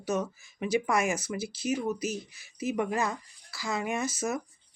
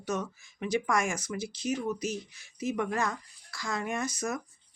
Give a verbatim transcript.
होतं म्हणजे पायस म्हणजे खीर होती ती बगळा खाण्यास